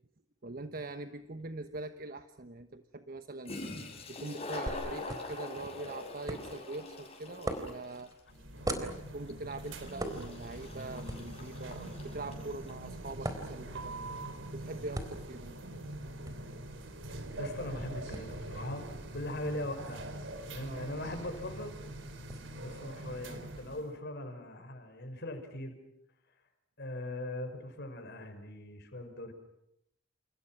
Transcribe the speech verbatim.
ولا انت يعني بيكون بالنسبة لك ايه الأحسن؟ يعني انت بتحب مثلا يكون بتلعب فريقك كده اللي هو بيلعب بقى يكسب ويخسر كده، ولا انك تكون بتلعب انت بقى واللعيبة والجديدة، أو بتلعب كورة مع أصحابك مثلا كده؟ بتحب ايه أكتر فيهم؟ بس انا بحب الشيء بصراحه، كل حاجه ليها وقتها. يعني يعني انا احب اتفرج، بس انا شويه كنت الاول بتفرج على ح- يعني فرق كتير. آه كنت بتفرج على الاهلي شويه في الدوري